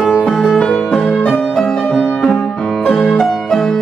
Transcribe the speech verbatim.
(no speech)